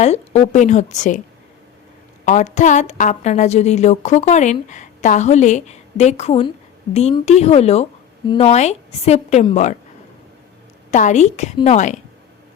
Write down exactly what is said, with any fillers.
Open হচ্ছে। অর্থাৎ আপনারা যদি লক্ষ্য করেন তাহলে দেখুন দিনটি হলো নয় সেপ্টেম্বর, তারিখ নয়।